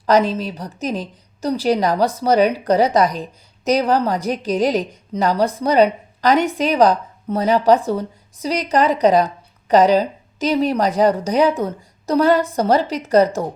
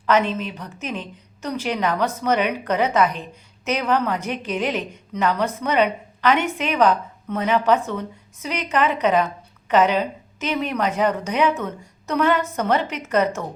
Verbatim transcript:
आणि मी भक्तीने तुमचे नामस्मरण करत आहे, तेव्हा माझे केलेले नामस्मरण आणि सेवा मनापासून स्वीकार करा, कारण ते मी माझ्या हृदयातून तुम्हाला समर्पित करतो.